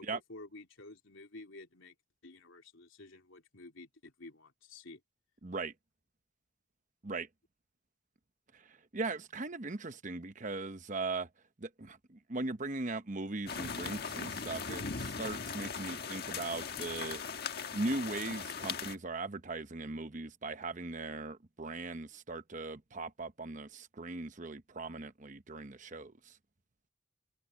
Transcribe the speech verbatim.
yep. before we chose the movie, we had to make the universal decision: which movie did we want to see? Right. Right. Yeah, it's kind of interesting because uh, th- when you're bringing out movies and drinks and stuff, it starts making you think about the new ways companies are advertising in movies by having their brands start to pop up on the screens really prominently during the shows.